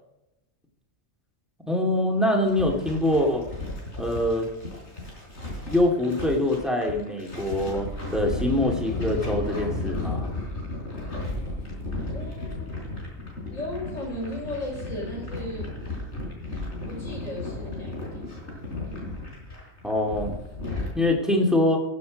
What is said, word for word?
哦，那你有听过呃幽浮坠落在美国的新墨西哥州这件事吗？有可能听过类似的，但是不记得是哪个地方。哦，因为听说。